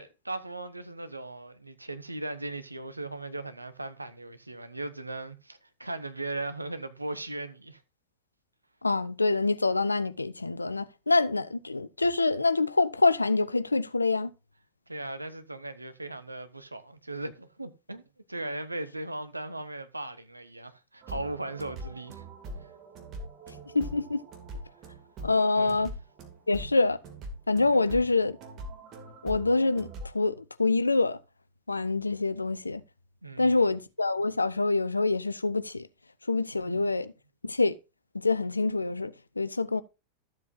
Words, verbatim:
大富翁就是那种你前期一旦建立起优势，后面就很难翻盘的游戏嘛，你就只能看着别人狠狠的剥削你。嗯，对的，你走到那你给钱走，那那那就就是那就破破产，你就可以退出了呀。对啊，但是总感觉非常的不爽，就是就感觉被对方单方面的霸凌了一样，毫无还手之力。呃，也是，反正我就是我都是图图一乐玩这些东西，但是我记得我小时候有时候也是输不起，输不起我就会气。我记得很清楚，有时有一次跟我